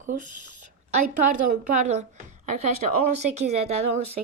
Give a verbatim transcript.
dokuz. Ay pardon pardon. Arkadaşlar on sekiz eder on sekiz.